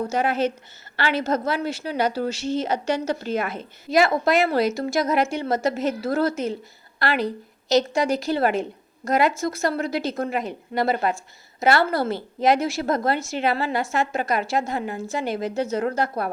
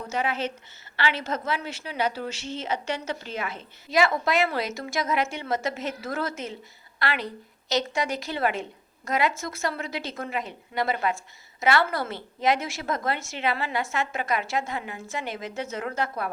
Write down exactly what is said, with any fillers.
अवतार आहेत आणि भगवान विष्णूंना तुळशी ही अत्यंत प्रिय आहे। या उपायामुळे तुमच्या घरातील मतभेद दूर होतील आणि एकता देखील वाढेल। घरात सुख समृद्धी टिकून राहील। नंबर पाच, रामनवमी या दिवशी भगवान श्रीरामांना सात प्रकारच्या धान्यांचा नैवेद्य जरूर दाखवावा।